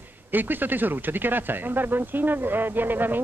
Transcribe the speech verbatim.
E questo tesoruccio di che razza è? Un barboncino eh, di allevamento.